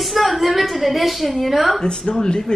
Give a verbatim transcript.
It's not limited edition, you know? It's not limited.